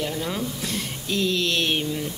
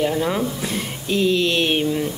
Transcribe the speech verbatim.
¿no? Y